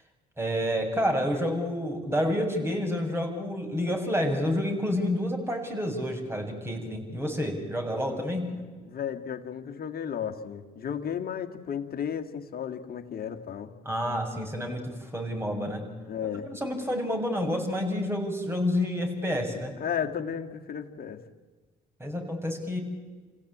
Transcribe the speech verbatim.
É, cara, eu jogo. Da Riot Games, eu jogo League of Legends. Eu joguei inclusive duas partidas hoje, cara, de Caitlyn. E você, joga LOL também? Véi, pior que eu nunca joguei LoL, assim. Joguei, mas, tipo, entrei, assim, só olhei como é que era e tal. Ah, sim, você não é muito fã de MOBA, né? Eu também não É, sou muito fã de MOBA, não. Eu gosto mais de jogos, jogos de F P S, né? é, eu também prefiro F P S. Mas acontece que